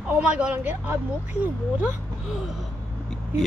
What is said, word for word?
Oh my god, I'm getting, I'm walking in water.